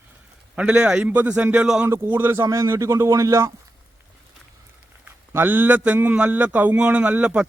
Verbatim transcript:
കണ്ടില്ലേ, അമ്പത് സെൻറ്റേ ഉള്ളൂ. അതുകൊണ്ട് കൂടുതൽ സമയം നീട്ടിക്കൊണ്ട് പോകണില്ല. നല്ല തെങ്ങും നല്ല കവുങ്ങാണ്, നല്ല പച്ച